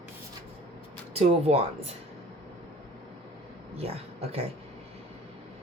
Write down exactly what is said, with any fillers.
Two of Wands. Yeah, okay.